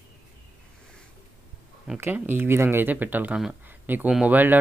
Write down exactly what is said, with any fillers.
Okay, ఈ విధంగా అయితే పెట్టాలి. కన్నా మీకు మొబైల్